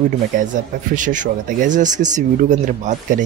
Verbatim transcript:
Video में guys आपका फिर से स्वागत है। गाइस इसके इस वीडियो के अंदर बात करें